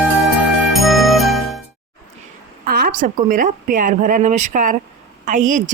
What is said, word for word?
आप सबको मेरा प्यार भरा नमस्कार। आइए